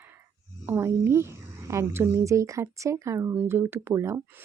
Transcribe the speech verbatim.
হয়নি, একজন নিজেই খাচ্ছে কারণ যেহেতু পোলাও